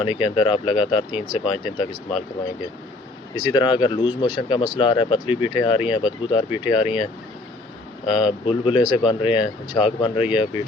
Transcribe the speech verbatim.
पानी के अंदर आप लगातार तीन से पाँच दिन तक इस्तेमाल करवाएंगे। इसी तरह अगर लूज़ मोशन का मसला आ रहा है, पतली पीठें आ रही हैं, बदबूदार पीठें आ रही हैं, बुलबुले से बन रहे हैं, झाग बन रही है पीठ